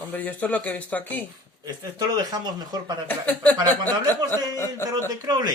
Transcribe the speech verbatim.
Hombre, yo esto es lo que he visto aquí. Esto lo dejamos mejor para, para cuando hablemos del tarot de Crowley.